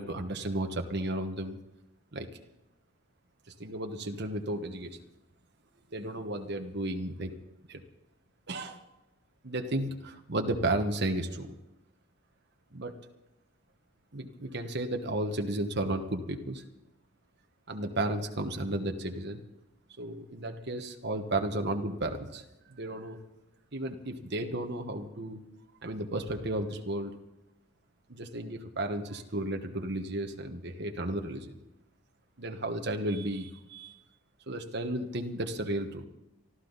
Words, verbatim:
to understand what's happening around them. Like, just think about the children without education. They don't know what they're doing. Like, they they think what the parents saying is true, but we, we can say that all citizens are not good people, and the parents comes under that citizen. So in that case, all parents are not good parents. They don't know, even if they don't know how to, I mean, the perspective of this world. Just think, if a parent is too related to religious and they hate another religion, then how the child will be. So the child will think that's the real truth.